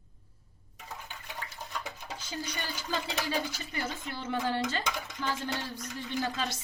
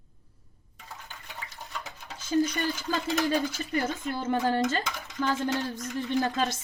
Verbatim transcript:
Şimdi şöyle çırpma teliyle bir çırpıyoruz yoğurmadan önce. Malzemelerimiz birbirine karışsın.